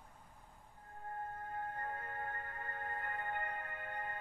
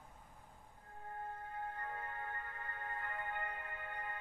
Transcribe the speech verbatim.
(no speech)